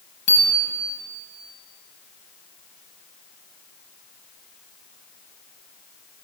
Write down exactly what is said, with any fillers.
(no speech)